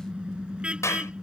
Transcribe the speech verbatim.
(no speech)